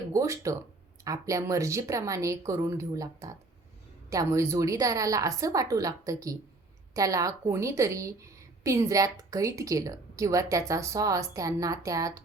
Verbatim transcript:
गोष्ट आपल्या मर्जीप्रमाणे करून घेऊ लागतात. त्यामुळे जोडीदाराला असं वाटू लागतं की त्याला कोणीतरी पिंजऱ्यात कैद केलं किंवा त्याचा श्वास त्यांना त्यात